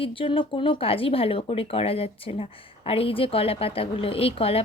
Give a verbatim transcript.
এর জন্য কোনো কাজই ভালো করে করা যাচ্ছে না। আর এই যে কলা পাতাগুলো, এই কলা